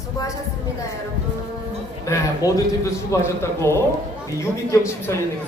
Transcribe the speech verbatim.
수고하셨습니다, 여러분. 네, 모든 팀들 수고하셨다고 유민경 심사위원님